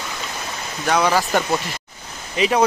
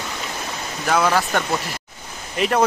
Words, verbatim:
যাওয়ার রাস্তার পথে। এইটা